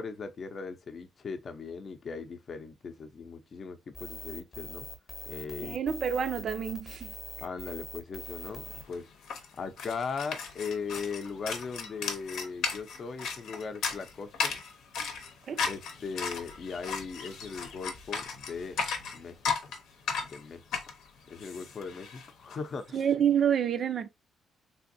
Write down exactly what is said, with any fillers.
es la tierra del ceviche también y que hay diferentes, así, muchísimos tipos de ceviches, ¿no? Eh, hay uno peruano también. Ándale, pues eso, ¿no? Pues acá eh, el lugar de donde yo soy es un lugar, es la costa, este, y ahí es el Golfo de México, de México, es el Golfo de México. Qué lindo vivir en la